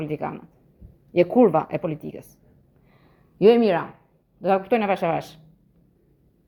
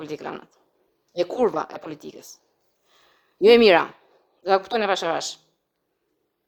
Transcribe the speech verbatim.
politikanët. Je kurva e politikës. Ju e mira, do ja kuptojnë avash avash.